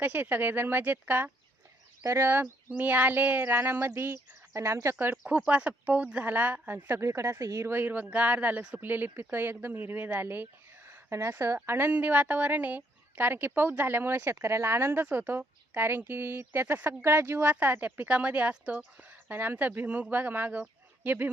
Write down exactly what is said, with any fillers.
कसे सगळेजण मजेत का? तर मी आले रानामध्ये आणि आमच्याकडं खूप असा पाऊस झाला आणि सगळीकडे असं हिरवं हिरवं गार झालं, सुकलेली पिकं एकदम हिरवे झाले आणि असं आनंदी वातावरण आहे. कारण की पाऊस झाल्यामुळे शेतकऱ्याला आनंदच होतो, कारण की त्याचा सगळा जीव असा त्या पिकामध्ये असतो. आणि आमचा भिमुग बघा मागं, हे भिमुग